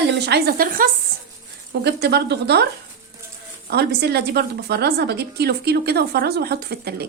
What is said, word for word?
اللي مش عايزه ترخص. وجبت برده خضار اهو، البسله دي برده بفرزها، بجيب كيلو في كيلو كده وافرزه واحطه في التلاجة.